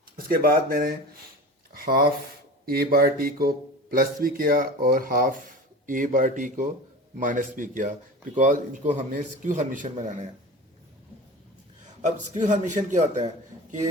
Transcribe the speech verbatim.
उसके बाद मैंने हाफ ए बार टी को प्लस भी किया और हाफ ए बार टी को माइनस भी किया, बिकॉज इनको हमने स्क्यू हर्मिशन बनाना है। अब स्क्यू हर्मिशन क्या होता है कि